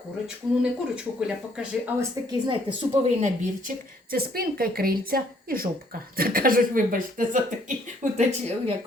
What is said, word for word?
курочку, ну не курочку, Коля, покажи, а ось такий, знаєте, суповий набірчик. Це спинка, крильця і жопка. Так кажуть, вибачте за такий уточнення.